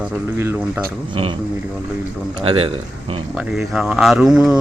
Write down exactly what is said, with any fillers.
వీళ్ళు ఉంటారు, social media వాళ్ళు వీళ్ళు ఉంటారు. అదే అదే మరి ఆ రూమ్